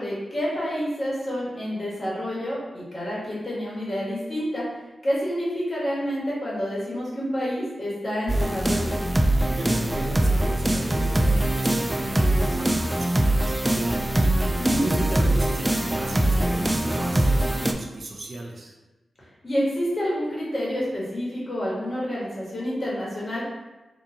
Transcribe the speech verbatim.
de qué países son en desarrollo y cada quien tenía una idea distinta. ¿Qué significa realmente cuando decimos que un país está en desarrollo? Y sociales. ¿Y existe algún criterio específico o alguna organización internacional